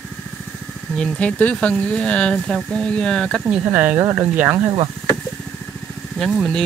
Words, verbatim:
Nhìn thấy tưới phân theo cái cách như thế này rất là đơn giản ha các bạn. Nhấn mình đi